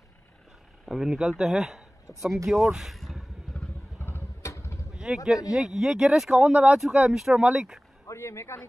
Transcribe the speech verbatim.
अभी निकलते हैं कसम की ओर। ये ये ये गैरेज का ओनर आ चुका है, मिस्टर मालिक, और ये मैकेनिक